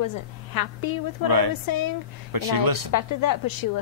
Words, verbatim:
wasn't happy with what right. I was saying, but and she I listened. expected that, but she listened.